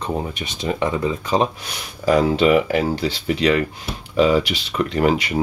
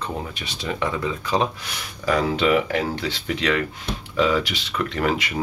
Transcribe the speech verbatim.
corner just to add a bit of colour. And uh, end this video uh, just to quickly mention